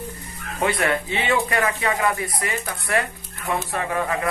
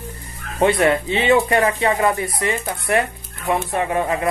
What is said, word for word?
Pois é, e eu quero aqui agradecer, tá certo? Vamos agradecer.